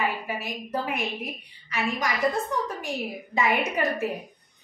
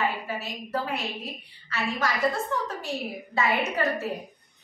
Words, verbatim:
Diet करणे एकदम healthy आणि वाटतच नव्हतं मी डाएट करते.